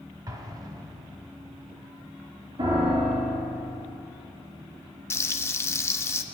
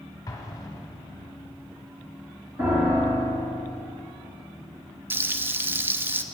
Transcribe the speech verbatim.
(no speech)